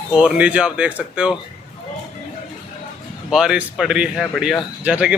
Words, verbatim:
और नीचे आप देख सकते हो बारिश पड़ रही है बढ़िया। जैसा कि